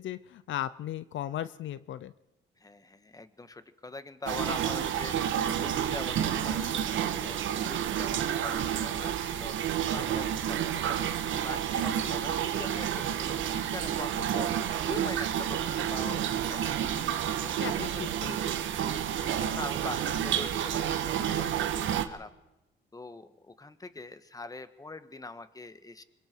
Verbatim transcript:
যে আ আপনি কমার্স নিয়ে পড়েন। হ্যাঁ, হ্যাঁ, একদম সঠিক কথা। কিন্তু আবার আমার পরিস্থিতি আবার পরিস্থিতি আমার খারাপ ছিল না। তো আমার অবস্থাটা ছিল মানে এমন হইছে যে কি জানি কন যে অনলাইন একটা পরীক্ষা দেওয়া হইছে। তো তখন না আমি বাসায় থেকে বলছি যে পরীক্ষাটা খুবই খারাপ। তো ওখান থেকে স্যারে পরের দিন আমাকে এস